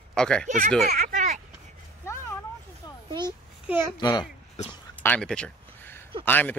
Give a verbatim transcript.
Okay, let's do it. I throw it. No, I don't want you to throw it. Three, two. No, no. I'm the pitcher. I'm the pitcher.